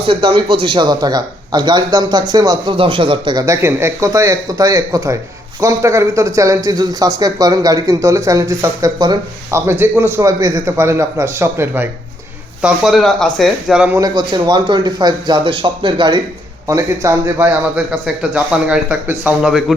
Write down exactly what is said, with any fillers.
দামই পঁচিশ হাজার টাকা, আর গাড়ির দাম থাকছে মাত্র দশ হাজার টাকা। দেখেন এক কথায় এক কথায় এক কথায় কম টাকার ভিতরে চ্যানেলটি যদি সাবস্ক্রাইব করেন, গাড়ি কিনতে হলে চ্যানেলটি সাবস্ক্রাইব করেন, আপনি যে কোনো সময় পেয়ে যেতে পারেন আপনার স্বপ্নের বাইক। তারপরে আছে যারা মনে করছেন ওয়ান টোয়েন্টি ফাইভ যাদের স্বপ্নের গাড়ি, অনেকে চান যে ভাই আমাদের কাছে একটা জাপান গাড়ি থাকবে, সাউন্ড হবে,